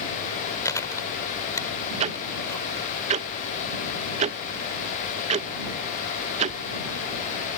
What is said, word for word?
(no speech)